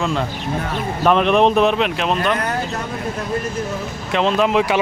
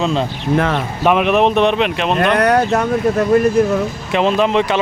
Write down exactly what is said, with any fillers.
না না দামের কথা বলতে পারবেন কেমন দাম? হ্যাঁ দামের কথা বলে দিতে পারো। কেমন দাম ওই